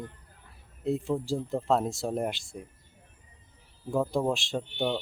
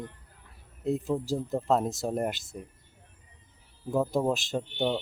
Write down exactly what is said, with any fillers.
এই পর্যন্ত পানি চলে আসছে। গত বছর তো